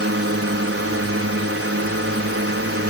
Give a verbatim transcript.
(no speech)